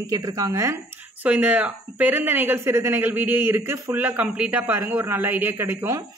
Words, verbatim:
கேட்டிருக்காங்க. ஸோ இந்த பெருந்தனைகள் சிறுதனைகள் வீடியோ இருக்குது, ஃபுல்லாக கம்ப்ளீட்டாக பாருங்கள், ஒரு நல்ல ஐடியா கிடைக்கும்.